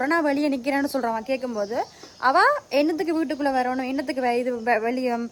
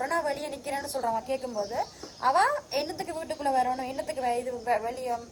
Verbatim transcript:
நான் வெளியே நிற்கிறேன்னு சொல்கிறவன் கேட்கும்போது அவள் என்னத்துக்கு வீட்டுக்குள்ளே வரணும், என்னத்துக்கு இது வெளியே